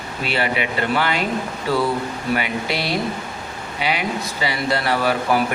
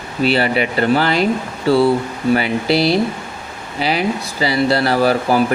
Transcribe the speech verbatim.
We are determined to maintain and strengthen our competence